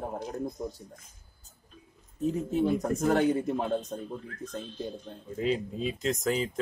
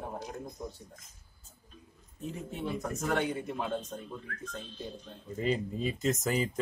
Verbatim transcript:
ಹೊರಗಡೆನೂ ತೋರಿಸಿಲ್ಲ. ಈ ರೀತಿ ಒಂದು ಸಂಸದರಾಗಿ ಈ ರೀತಿ ಮಾಡಲ್ಲ ಸರ್. ಈಗ ರೀತಿ ಸಂಹಿತೆ ಇರುತ್ತೆ ನೋಡಿ, ನೀತಿ ಸಂಹಿತೆ